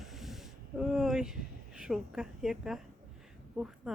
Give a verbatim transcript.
Ой, шубка яка пухна.